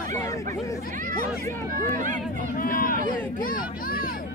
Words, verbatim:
Push! Push! Push!